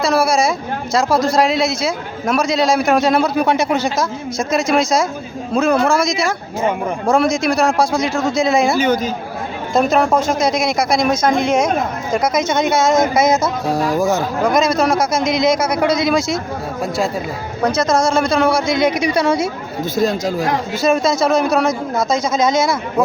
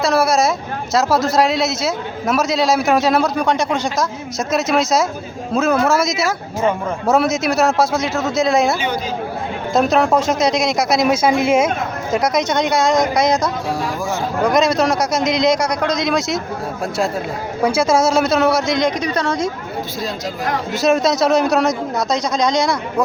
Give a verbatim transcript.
वगैरे आहे, चार पाच दुसरा राहिलेले आहे. तिचे नंबर दिलेला आहे मित्रांनो, त्या नंबर तुम्ही कॉन्टॅक्ट करू शकता. शेतकऱ्याची म्हैस आहे, मुर मुरामध्ये येते ना, मुरामध्ये येते मित्रांनो. पाच पाच लिटर दूध दिलेलं आहे ना. तर मित्रांनो पाहू शकता या ठिकाणी काकाने म्हैस आणलेली आहे. तर काकाच्या खाली काय काय आता वगैरे मित्रांनो काकाने दिलेली आहे. काका केवढं दिली म्हशी? पंच्याहत्तरला पंच्याहत्तर हजारला मित्रांनो वगैरे दिलेली आहे. किती वितान होती? दुसऱ्या चालू आहे, दुसऱ्या वितान चालू आहे मित्रांनो. आता याच्या खाली आली आहे ना.